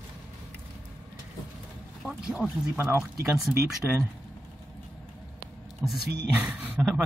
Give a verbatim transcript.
Und hier unten sieht man auch die ganzen Webstellen. Es ist wie, wenn man